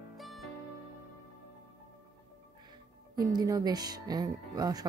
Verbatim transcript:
তিন দিনও বেশ